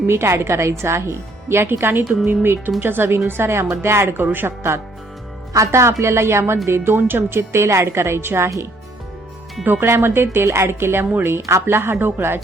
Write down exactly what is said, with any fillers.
मीठ ऍड करायचं आहे। या ठिकाणी तुम्ही मीठ तुमच्या चवीनुसार यामध्ये ऍड करू शकतात। आता आपल्याला यामध्ये दोन चमचे तेल ऍड करायचे आहे। ढोकळ्यामध्ये तेल ऍड केल्यामुळे आपला हा ढोकळा